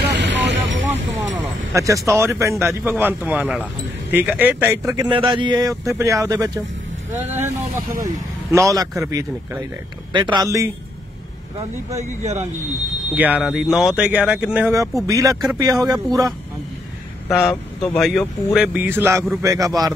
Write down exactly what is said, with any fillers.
ਅੱਛਾ ਸਤੌਜ ਪਿੰਡ ਆ ਜੀ ਭਗਵੰਤ ਮਾਨ ਵਾਲਾ। ਠੀਕ ਆ। ਇਹ ਟਰੈਕਟਰ ਕਿੰਨੇ ਦਾ ਜੀ ਇਹ ਉੱਥੇ ਪੰਜਾਬ ਦੇ ਵਿੱਚ? ਨੌ ਲੱਖ ਦਾ ਜੀ। ਨੌ ਲੱਖ ਰੁਪਏ ਚ ਨਿਕਲਿਆ ਟਰੈਕਟਰ। ਤੇ ਟਰਾਲੀ? ਟਰਾਲੀ ਪਏਗੀ ਗਿਆਰਾਂ ਦੀ ਜੀ। ਗਿਆਰਾਂ ਦੀ। ਨੌ ਤੇ ਗਿਆਰਾਂ ਕਿੰਨੇ हो गया आपको? बीस लाख रुपया हो गया पूरा। तो भाइयों पूरे बीस लाख रुपए का बार